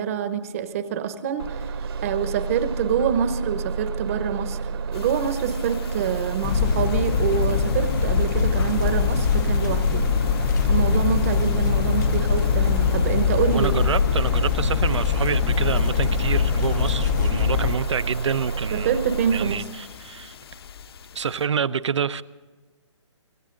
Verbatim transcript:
نفسي اسافر اصلا. آه، وسافرت جوه مصر وسافرت بره مصر. جوه مصر سافرت آه، مع صحابي، وسافرت قبل كده كمان بره مصر كان لوحدي. الموضوع ممتع جدا، الموضوع مش بيخوف تماما. طب انت قول وانا لي. جربت انا جربت اسافر مع صحابي قبل كده عامه كتير جوه مصر، والموضوع كان ممتع جدا، وكان سافرت فين في يعني مصر؟ سافرنا قبل كده في